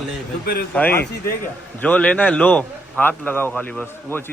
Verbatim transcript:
भाई जो लेना है लो, हाथ लगाओ खाली बस वो चीज।